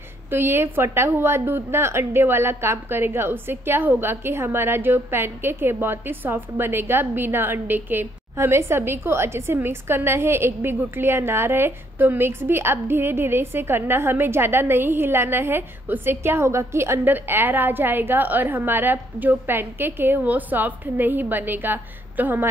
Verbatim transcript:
तो ये फटा हुआ दूध ना अंडे वाला काम करेगा। उससे क्या होगा कि हमारा जो पैनकेक है बहुत ही सॉफ्ट बनेगा बिना अंडे के। हमें सभी को अच्छे से मिक्स करना है, एक भी गुठलियाँ ना रहे। तो मिक्स भी आप धीरे धीरे से करना, हमें ज़्यादा नहीं हिलाना है। उससे क्या होगा कि अंदर एयर आ जाएगा और हमारा जो पैनकेक है वो सॉफ्ट नहीं बनेगा। तो हमारा